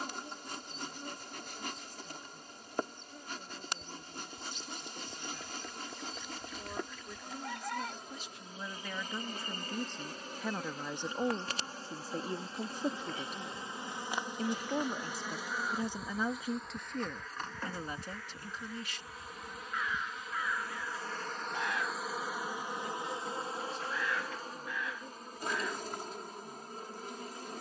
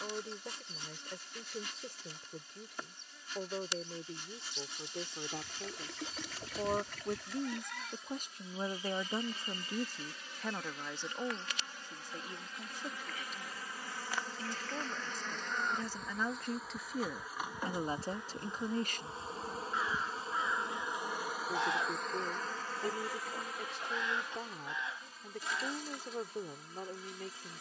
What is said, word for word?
may be recognized as inconsistent with duty, although they may be useful for this or that purpose. For with these, the question whether they are done from duty cannot arise at all, since they even conflict with it. In the former aspect, it has an analogy to fear, and the latter to inclination.